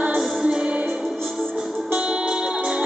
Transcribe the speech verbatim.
(no speech)